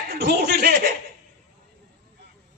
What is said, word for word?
ढूंढ ले